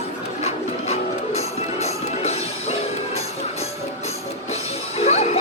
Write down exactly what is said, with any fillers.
(no speech)